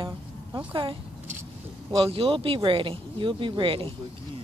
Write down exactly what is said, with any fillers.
Okay. Well, you'll be ready. You'll be ready.